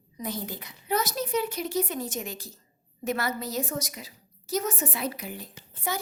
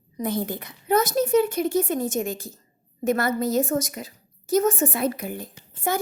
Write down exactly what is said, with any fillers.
नहीं देखा। रोशनी फिर खिड़की से नीचे देखी, दिमाग में ये सोचकर कि वो सुसाइड कर ले। सारी